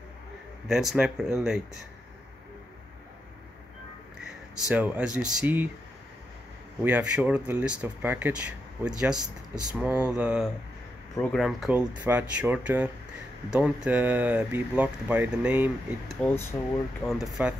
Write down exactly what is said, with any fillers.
then Sniper Elite. So as you see, we have shorted the list of package with just a small uh, program called Fat Shorter. Don't uh, be blocked by the name. It also works on the Fat